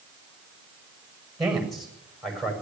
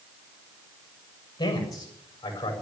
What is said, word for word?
Dance, I cried.